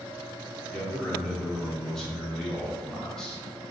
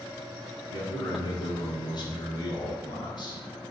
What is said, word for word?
The other end of the room was nearly all glass.